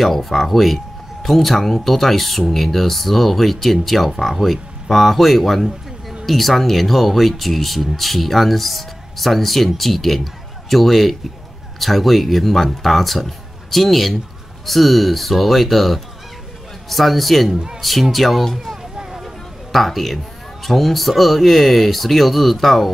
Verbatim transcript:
教法会，通常都在鼠年的时候会建教法会。法会完第三年后会举行启安三献祭典，就会才会圆满达成。今年是所谓的三献清交大典，从十二月十六日到